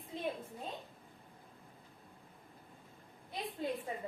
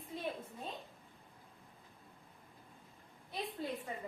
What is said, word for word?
इसलिए उसने इस प्लेस पर